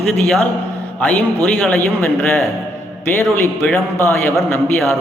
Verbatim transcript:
மிகுதியால் ஐம்பொறிகளையும் வென்ற பேரொளி பிழம்பாயவர் நம்பியார்.